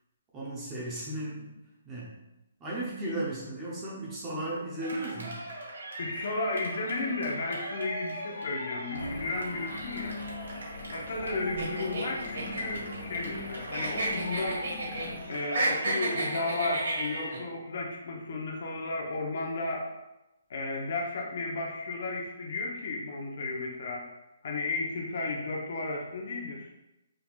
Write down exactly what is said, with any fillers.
Onun serisinin ne? Aynı fikirde misiniz? Yoksa üç Salar izlediniz mi? üç Salar izlemedim de ben sana bir şey söyleyeceğim. Müslüman diyorsun ya. Ne kadar öyle bir var ki çünkü okulda dağlar, yoksa okuldan çıkmak zorunda kalıyorlar, ormanda e, ders yapmaya başlıyorlar. İşte diyor ki Mahmut Ali mesela, hani eğitim sadece dört duvar arasında değildir.